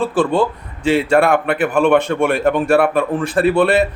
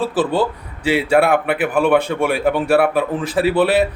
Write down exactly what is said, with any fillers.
অনুরোধ করব যে যারা আপনাকে ভালোবাসে বলে এবং যারা আপনার অনুসারী বলে